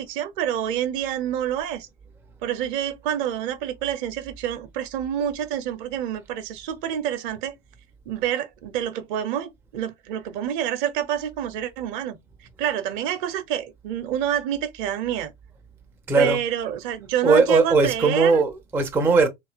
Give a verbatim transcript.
ficción, pero hoy en día no lo es. Por eso yo cuando veo una película de ciencia ficción presto mucha atención porque a mí me parece súper interesante ver de lo que podemos, lo, lo que podemos llegar a ser capaces como seres humanos. Claro, también hay cosas que uno admite que dan miedo, Claro. pero, o sea, yo O, no llego o- a o es creer. como, o es como ver